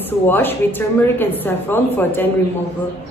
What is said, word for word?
To wash with turmeric and saffron for tan removal.